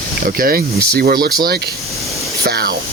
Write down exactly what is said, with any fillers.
Okay, you see what it looks like? Foul.